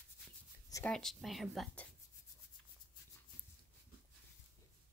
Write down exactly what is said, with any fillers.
scratched by her butt.